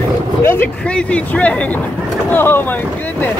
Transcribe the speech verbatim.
That's a crazy train. Oh my goodness.